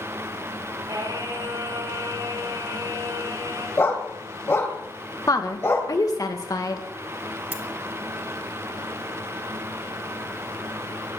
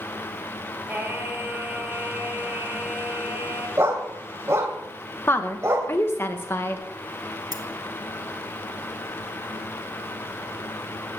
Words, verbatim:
Father, are you satisfied?